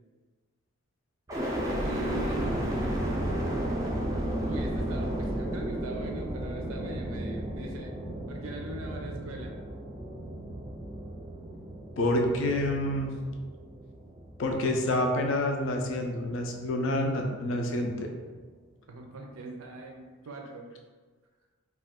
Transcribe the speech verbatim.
Uy, este estaba, creo que está bueno, pero está medio medio. Dice, ¿por qué era una buena escuela? Porque, mm, porque está apenas naciendo, una luna na- naciente. Porque está en cuatro.